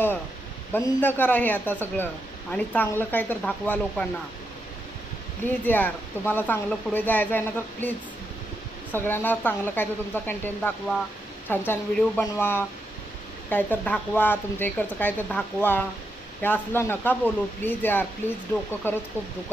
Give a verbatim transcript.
बंद करा हे आता सगळं आणि चांगलं काय तर दाखवा लोकांना प्लीज यार. तुम्हाला चांगलं पुढे जायचं आहे ना तर प्लीज सगळ्यांना चांगलं काय तर तुमचा कंटेंट दाखवा, छान छान व्हिडिओ बनवा, काय तर दाखवा, तुमच्या इकडचं काय तर दाखवा. हे असलं नका बोलू प्लीज यार, प्लीज. डोकं खरंच खूप दुखा.